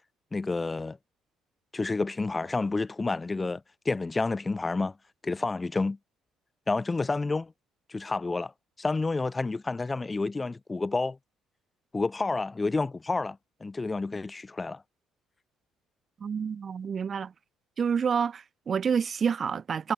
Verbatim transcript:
那个就是一个平盘，上面不是涂满了这个淀粉浆的平盘吗？给它放上去蒸，然后蒸个三分钟就差不多了。三分钟以后，它你就看它上面有个地方就鼓个包，鼓个泡了，有个地方鼓泡了，嗯，这个地方就可以取出来了。哦，我明白了，就是说我这个洗好，把刀